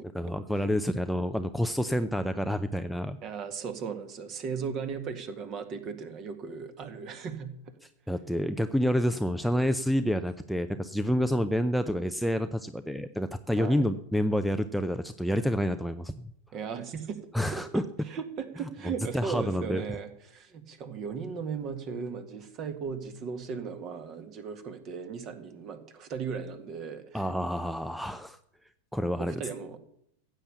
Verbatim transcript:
なんかあの、これあれですよね、あの、あのコストセンターだからみたいな。いやー、そうそうなんですよ。製造側にやっぱり人が回っていくっていうのがよくある。だって逆にあれですもん、社内 エスイー ではなくて、なんか自分がそのベンダーとか エスアイ の立場で、なんかたったよにんのはい。メンバーでやるって言われたらちょっとやりたくないなと思います。いやー、もう絶対ハそうですードなんで。よね。しかもよにんのメンバー中、まあ、実際こう実動してるのはまあ自分含めてに、さんにん、まあ、てかふたりぐらいなんで、ああ、これはあもうれです。ふたりはもう